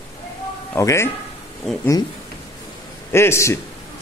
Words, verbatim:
Alguém? Um? um? Este